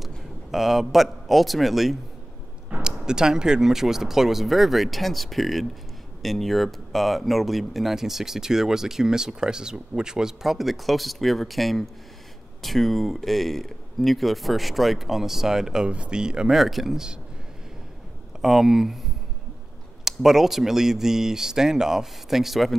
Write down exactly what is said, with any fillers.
Uh, but ultimately, the time period in which it was deployed was a very, very tense period in Europe. Uh, notably, in nineteen sixty-two, there was the Cuban Missile Crisis, which was probably the closest we ever came to a nuclear first strike on the side of the Americans. Um, but ultimately, the standoff, thanks to weapons